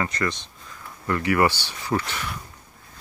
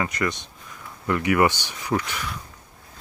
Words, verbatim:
branches will give us fruit.